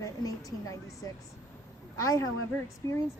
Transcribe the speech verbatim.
in eighteen ninety-six. I, however, experienced